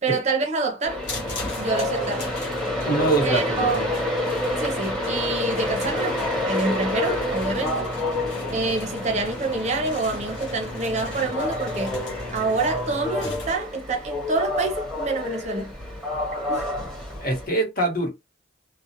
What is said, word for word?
Pero tal vez adoptar, yo lo aceptaría. No adoptar. Sí, sí. Y de casarme en el extranjero, obviamente. Eh, visitaría a mis familiares o amigos que están regados por el mundo, porque ahora todos mis amistades están en todos los países menos Venezuela. Es que está duro.